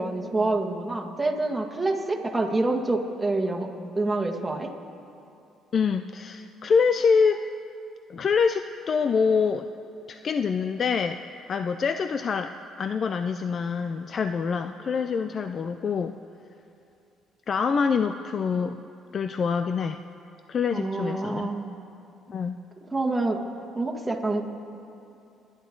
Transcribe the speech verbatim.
많이 좋아하는 거나 재즈나 클래식? 약간 이런 쪽의 영, 음악을 좋아해? 음, 클래식, 클래식도 뭐 듣긴 듣는데, 아, 뭐 재즈도 잘 아는 건 아니지만 잘 몰라. 클래식은 잘 모르고 라흐마니노프를 좋아하긴 해. 클래식 중에서는. 아, 응. 그러면 혹시 약간